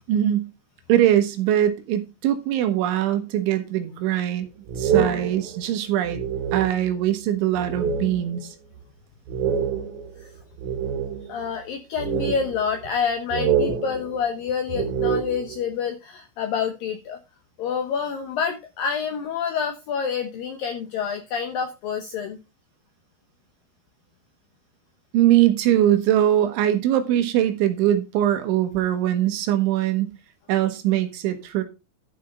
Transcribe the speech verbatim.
Mhm. It is, but it took me a while to get the grind size just right. I wasted a lot of beans. Uh, it can be a lot. I admire people who are really knowledgeable about it. Over, but I am more of for a drink and joy kind of person. Me too, though I do appreciate a good pour over when someone else makes it.